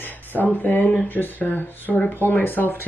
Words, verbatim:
something just to sort of pull myself